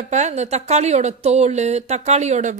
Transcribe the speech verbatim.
இப்ப இந்த தக்காளியோட தோல், தக்காளியோட